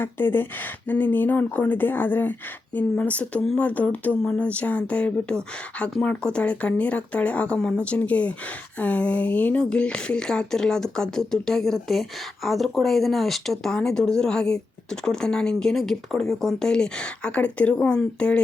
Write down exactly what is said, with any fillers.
ಆಗ್ತಾಯಿದೆ. ನಾನು ನೀನೇನೋ ಅಂದ್ಕೊಂಡಿದ್ದೆ, ಆದರೆ ನಿನ್ನ ಮನಸ್ಸು ತುಂಬ ದೊಡ್ಡದು ಮನೋಜ ಅಂತ ಹೇಳ್ಬಿಟ್ಟು ಹಗ್ ಮಾಡ್ಕೋತಾಳೆ, ಕಣ್ಣೀರು ಹಾಕ್ತಾಳೆ. ಆಗ ಮನೋಜನಿಗೆ ಏನೂ ಗಿಲ್ಟ್ ಫೀಲ್ ಆಗ್ತಿರಲ್ಲ, ಅದು ಕದ್ದು ದುಡ್ಡಾಗಿರುತ್ತೆ. ಆದರೂ ಕೂಡ ಇದನ್ನು ಅಷ್ಟು ತಾನೇ ದುಡಿದ್ರು ಹಾಗೆ ದುಡ್ಡು ಕೊಡ್ತಾನೆ. ನಾನು ನಿನಗೇನೋ ಗಿಫ್ಟ್ ಕೊಡಬೇಕು ಅಂತ ಹೇಳಿ ಆ ಕಡೆ ತಿರುಗು ಅಂತೇಳಿ